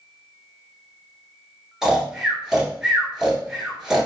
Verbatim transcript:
(no speech)